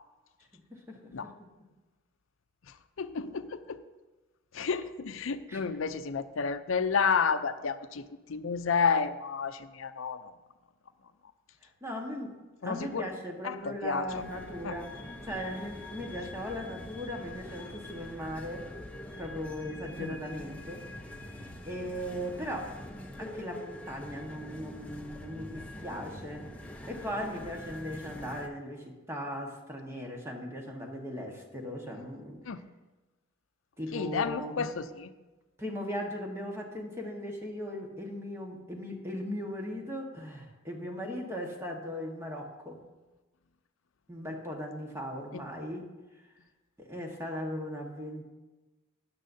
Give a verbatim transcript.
No. Lui invece si metterebbe là, guardiamoci tutti i musei, pace mia, no, no, no, no, no. No, a me, a me piace proprio la natura, cioè mi piace la natura, mi piace moltissimo il mare, proprio esageratamente, e, però anche la montagna non, non, non mi dispiace. E poi mi piace invece andare nelle città straniere, cioè mi piace andare dell'estero, cioè, mm. tipo, idem, questo sì. Primo viaggio che abbiamo fatto insieme invece io e il mio, e il mio marito, e il mio marito è stato in Marocco, un bel po' d'anni fa ormai, è stata una